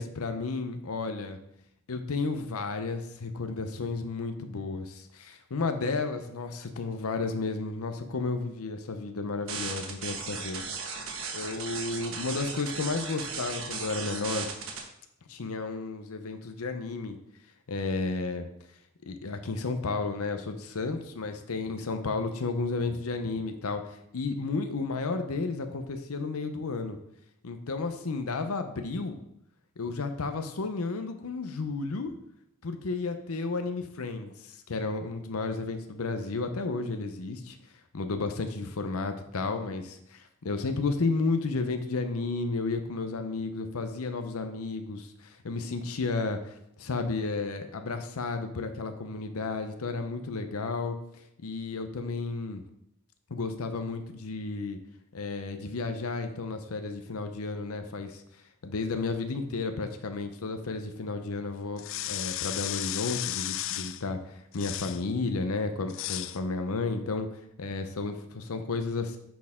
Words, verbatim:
Para mim, olha, eu tenho várias recordações muito boas. Uma delas, nossa, eu tenho várias mesmo. Nossa, como eu vivi essa vida maravilhosa, graças a Deus. Eu- uma das coisas que eu mais gostava quando eu era menor, tinha uns eventos de anime. é, e- Aqui em São Paulo, né? Eu sou de Santos, mas tem em São Paulo tinha alguns eventos de anime e tal. E mui- o maior deles acontecia no meio do ano. Então, assim, dava abril. Eu já tava sonhando com julho, porque ia ter o Anime Friends, que era um dos maiores eventos do Brasil, até hoje ele existe, mudou bastante de formato e tal, mas eu sempre gostei muito de evento de anime, eu ia com meus amigos, eu fazia novos amigos, eu me sentia, sabe, eh, abraçado por aquela comunidade, então era muito legal, e eu também gostava muito de, eh, de viajar, então nas férias de final de ano, né? Faz desde a minha vida inteira praticamente, toda férias de final de ano eu vou para Belo Horizonte vi- visitar minha família, né? Com a, com a minha mãe, então eh, são, são coisas assim